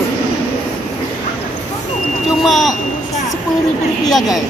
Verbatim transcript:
Cuma sepuluh ribu rupiah guys.